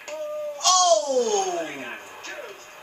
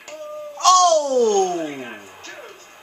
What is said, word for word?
Oh!